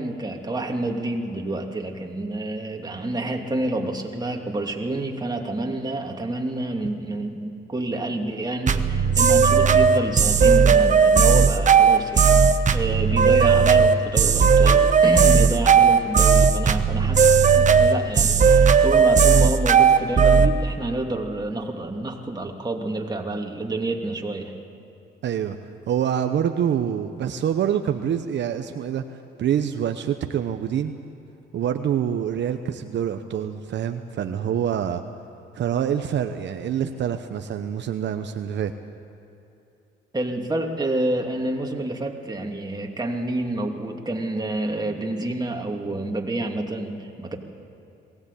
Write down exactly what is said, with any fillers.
ك كواحد مدريدي دلوقتي، لكن آآ على الناحية التانية لو بصيت لها كبرشلوني، فأنا أتمنى أتمنى من من كل قلبي يعني إن أنشيلوتي يفضل سنتين كمان، لإن هو بقى خلاص يعني آآ بيضيّع أملهم في دوري الأبطال، بيضيّع أملهم في الدوري، فأنا فأنا حاسس لأ يعني طول ما طول ما هو موجود في ريال مدريد إحنا هنقدر ناخد ناخد ألقاب ونرجع بقى لدنيتنا شوية. ايوه، هو برضو بس هو برضو كان بريز يعني اسمه ايه ده، بريز وانشيلوتي كانوا موجودين، وبرضو الريال كسب دوري ابطال، فاهم؟ فاللي هو فاللي هو ايه الفرق يعني، ايه اللي اختلف مثلا الموسم ده عن الموسم اللي فات؟ الفرق آه، ان الموسم اللي فات يعني كان مين موجود؟ كان آه، بنزيما او مبابي عامة ما